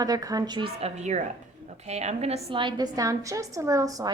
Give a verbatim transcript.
other countries of Europe. Okay, I'm going to slide this down just a little so I